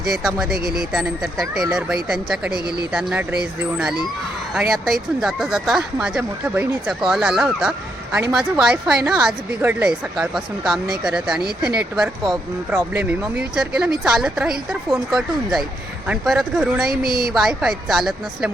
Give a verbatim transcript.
जेतामध्ये गेली, त्यानंतर त्या टेलरबाई त्यांच्याकडे गेली, त्यांना ड्रेस देऊन आली. आणि आता इथून जाता जाता माझ्या मोठ्या बहिणीचा कॉल आला होता आणि माझं वायफाय ना आज बिघडलं आहे, सकाळपासून काम नाही करत आणि इथे नेटवर्क प्रॉब्लेम आहे. मग मी विचार केला मी चालत राहील तर फोन कट होऊन जाईल आणि परत घरूनही मी वायफाय चालत नसल्यामुळे